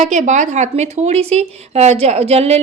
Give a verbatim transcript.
के बाद हाथ में थोड़ी सी जल ले